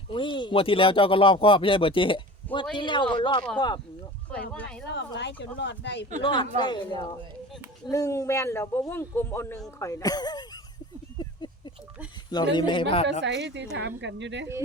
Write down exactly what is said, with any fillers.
งวดที่แล้วเจ้าก็รอบครอบไม่ใช่บ่เจ๊งวดที่แล้วก็รอบครอบข่อยว่าให้รอบหลายจนรอดได้รอดได้แล้วหนึ่งแม่นแล้วบ่วงกลมเอาหนึ่งข่อยนะเรานี่ไม่ให้พลาดเนาะใส่ที่ถามกันอยู่เด้